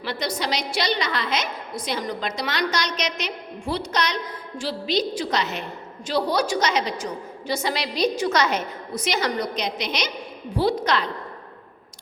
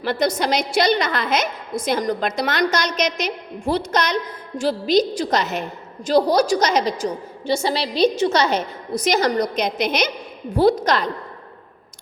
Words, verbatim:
मतलब समय चल रहा है उसे हम लोग वर्तमान काल कहते हैं। भूतकाल जो बीत चुका है, जो हो चुका है बच्चों, जो समय बीत चुका है उसे हम लोग कहते हैं भूतकाल।